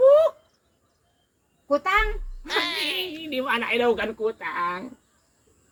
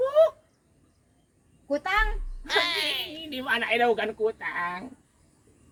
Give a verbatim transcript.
Kutang. Di mana daw kan kutang.